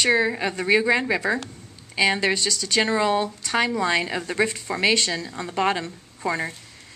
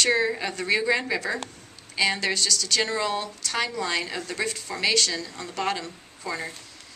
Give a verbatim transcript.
of the Rio Grande River, and there's just a general timeline of the rift formation on the bottom corner.